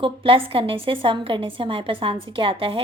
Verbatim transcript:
को प्लस करने से, सम करने से हमारे पास आंसर क्या आता है,